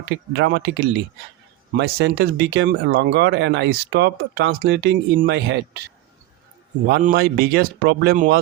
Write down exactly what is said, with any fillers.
dramatically. My sentence became longer and I stopped translating in my head. One of my biggest problem was